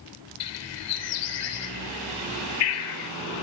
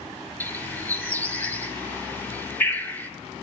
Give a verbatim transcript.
(no speech)